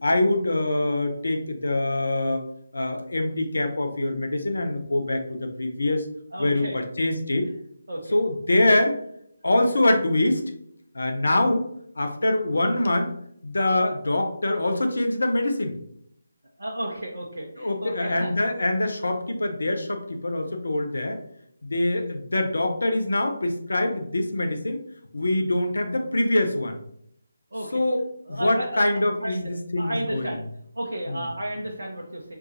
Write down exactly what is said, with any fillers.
I would uh, take the uh, empty cap of your medicine and go back to the previous where you Okay. purchased it. Okay. So there also a twist. Uh, now after one month, the doctor also changed the medicine. Uh, okay. Okay. Okay, Okay. and the and the shopkeeper, their shopkeeper also told that they the doctor is now prescribed this medicine. We don't have the previous one. Okay. So I, what I, kind of I, is this thing I is understand. going? Okay. Uh, I understand what you're saying.